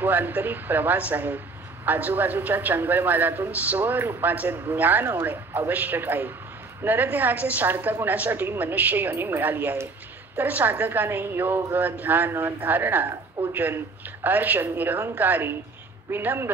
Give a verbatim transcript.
व आंतरिक प्रवास आहे. आजूबाजूच्या चंगळमालातून स्वरूपाचे ज्ञान होणे आवश्यक आहे. नरदेहाचे सार्थक होण्यासाठी मनुष्य योनी मिळाली आहे. तर साधकाने योग, ध्यान, धारणा, पूजन, अर्चन, निरहंकारी, विनम्र